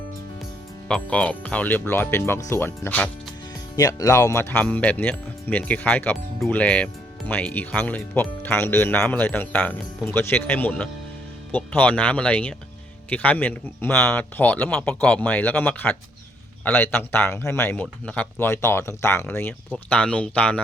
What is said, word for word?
ประกอบเข้าเรียบร้อยเป็นบางส่วนนะครับเนี่ยเรามาทำแบบนี้เหมือนคล้ายๆกับดูแลใหม่อีกครั้งเลยพวกทางเดินน้ำอะไรต่างๆผมก็เช็คให้หมดนะพวกท่อน้ำอะไรเงี้ยคล้ายๆเหมือนมาถอดแล้วมาประกอบใหม่แล้วก็มาขัดอะไรต่างๆให้ใหม่หมดนะครับรอยต่อต่างๆอะไรเงี้ยพวกตานงตา